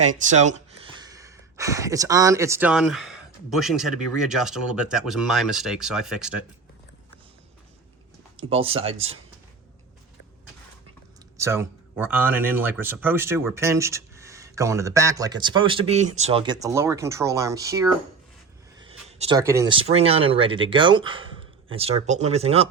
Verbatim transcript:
Okay, so it's on, it's done. Bushings had to be readjusted a little bit. That was my mistake, so I fixed it. Both sides. So we're on and in like we're supposed to. We're pinched. Going to the back like it's supposed to be. So I'll get the lower control arm here. Start getting the spring on and ready to go. And start bolting everything up.